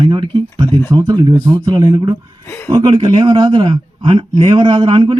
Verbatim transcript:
అయినవాడికి పద్దెనిమిది సంవత్సరాలు ఇరవై సంవత్సరాలు అయినా కూడా ఒకడికి లేవరాదురా లేవరాదురా అనుకుని